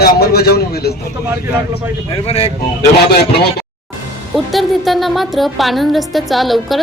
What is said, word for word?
अंमलबजावणी होईलच. उत्तर देताना मात्र पाणंद रस्त्याचा लवकर